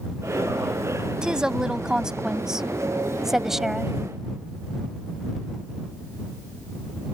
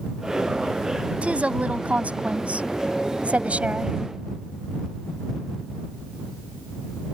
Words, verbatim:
"'Tis of little consequence," said the sheriff.